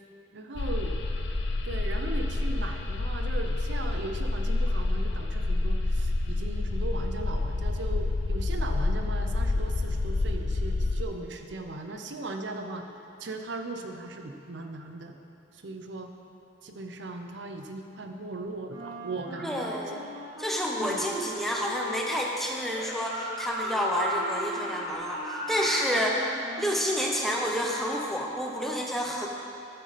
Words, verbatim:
然后对，然后你去买的话，就是像有些环境不好嘛，就导致很多已经很多玩家老玩家就有些老玩家嘛，三十多四十多岁，有些就没时间玩。那新玩家的话，其实他入手还是蛮难的，所以说基本上他已经快没落了吧，我感觉。对。就是我近几年好像没太听人说他们要玩这个英雄联盟啊，但是六七年前我觉得很火，我五六年前很